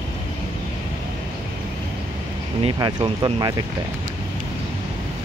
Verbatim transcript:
วันนี้พาชมต้นไม้แปลกๆ